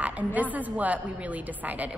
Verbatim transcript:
And this is what we really decided.